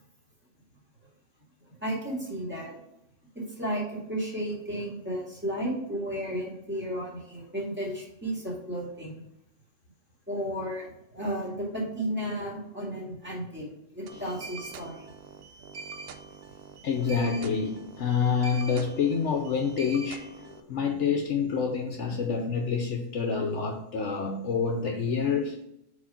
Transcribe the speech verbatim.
I can see that. It's like appreciating the slight wear and tear on a vintage piece of clothing or uh, the patina on an antique. It tells a story. Exactly. And uh, speaking of vintage, my taste in clothing has definitely shifted a lot uh, over the years.